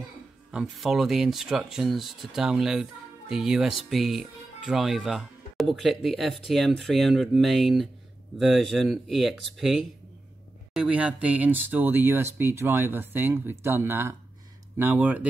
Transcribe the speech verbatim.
and follow the instructions to download the U S B driver. Double click the F T M three hundred main version E X P. Here we have the install the U S B driver thing. We've done that. Now we're at